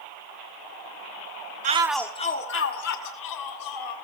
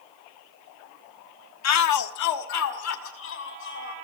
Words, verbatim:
Ow, ow, ow, ow.